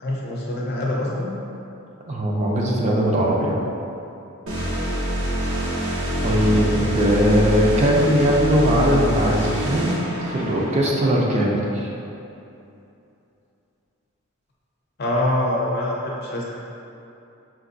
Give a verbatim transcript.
عارف الوصف ده كان أدب أصلا؟ هو معجزة في الأدب العربي. طيب آه، كم يبلغ عدد العازفين في الأوركسترا الكامل؟ آه لا، ما بحبش أزعل.